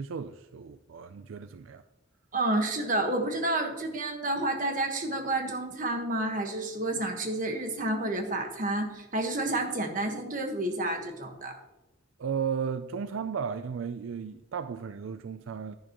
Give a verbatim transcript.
受的食物，呃，你觉得怎么样？嗯，是的，我不知道这边的话，大家吃得惯中餐吗？还是说想吃一些日餐或者法餐，还是说想简单先对付一下这种的？呃，中餐吧，因为呃大部分人都是中餐，